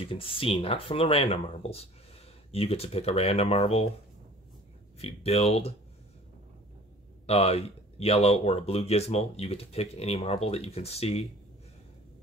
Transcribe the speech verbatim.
You can see, not from the random marbles. You get to pick a random marble. If you build a yellow or a blue gizmo, you get to pick any marble that you can see.